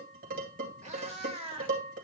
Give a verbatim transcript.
(no speech)